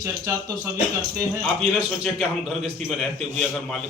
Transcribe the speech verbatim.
चर्चा तो सभी करते हैं। आप ये ना सोचे कि हम घर गृहस्थी में रहते हुए अगर मालिक